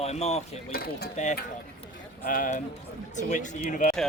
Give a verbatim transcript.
Market where you bought a bear cub, um, to which the university